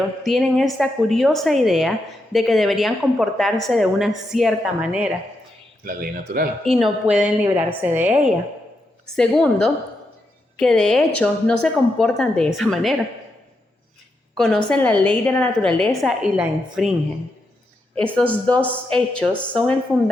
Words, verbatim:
tienen esta curiosa idea de que deberían comportarse de una cierta manera. La ley natural. Y no pueden librarse de ella. Segundo, que de hecho no se comportan de esa manera. Conocen la ley de la naturaleza y la infringen. Estos dos hechos son el fundamento